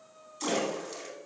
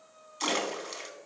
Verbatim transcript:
(no speech)